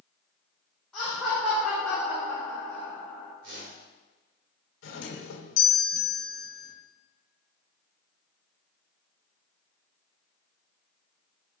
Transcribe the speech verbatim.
(no speech)